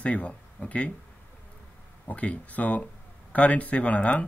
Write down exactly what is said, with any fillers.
save. Okay. Okay. So current save na run